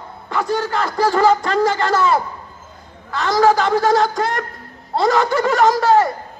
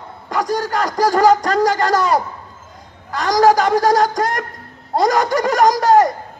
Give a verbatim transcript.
ফাঁসির কাস্তে ঝুলাচ্ছেন না কেন? আমরা দাবি জানাচ্ছি অনতিবিলম্বে